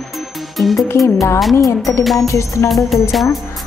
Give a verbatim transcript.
ఇంతకీ నాని ఎంత డిమాండ్ చేస్తున్నాడో తెలుసా?